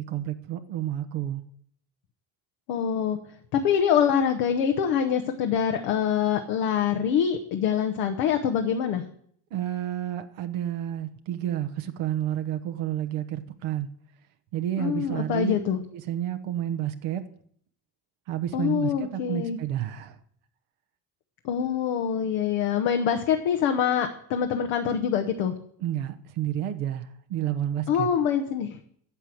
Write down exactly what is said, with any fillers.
Di komplek ru rumah aku. Oh, tapi ini olahraganya itu hanya sekedar, eee, lari, jalan santai atau bagaimana? Eee, ada tiga kesukaan olahraga aku kalau lagi akhir pekan. Jadi habis Mmm, apa lari, aja tuh? biasanya aku main basket, habis main Oh, basket aku naik oke. sepeda. Oh, iya iya, main basket nih sama teman-teman kantor juga gitu? Enggak, sendiri aja di lapangan basket. Oh, main sendiri.